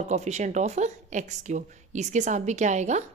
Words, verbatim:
coefficient of x cube, इसके साथ भी क्या आएगा